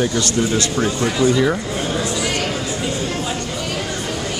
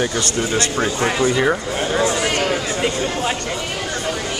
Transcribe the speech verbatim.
Take us through this pretty quickly here.